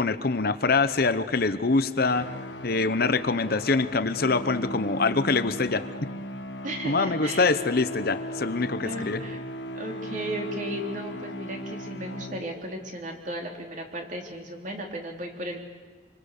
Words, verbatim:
poner como una frase, algo que les gusta, eh, una recomendación. En cambio él solo va poniendo como algo que le guste ya. Como, ah, me gusta esto, listo, ya, eso es lo único que escribe. Ok, ok, no, pues mira que sí me gustaría coleccionar toda la primera parte de Chainsaw Man, apenas voy por el